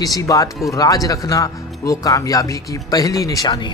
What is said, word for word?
किसी बात को राज रखना वो कामयाबी की पहली निशानी है।